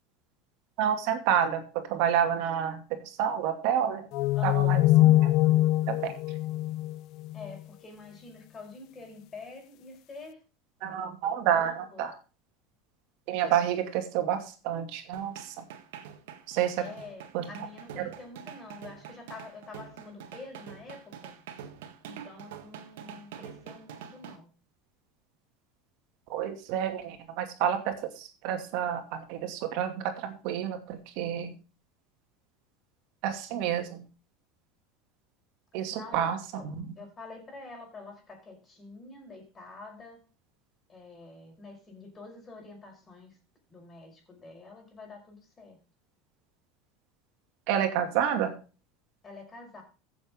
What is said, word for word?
Não, sentada, porque eu trabalhava na recepção do hotel, né? Tava mais assim, né? Também. É, porque imagina ficar o dia inteiro em pé ia ser. Não, não dá, não dá. E minha barriga cresceu bastante, nossa. Não sei se é. É, por... a minha não cresceu muito, não. Eu acho que eu já tava, eu tava acima do peso na época, então não cresceu muito, não. Pois é, menina, mas fala pra, essas, pra essa a pessoa pra ela ficar tranquila, porque é assim mesmo. Isso Não, passa. eu falei pra ela, pra ela ficar quietinha, deitada, é, né, seguir todas as orientações do médico dela, que vai dar tudo certo. Ela é casada? Ela é casada.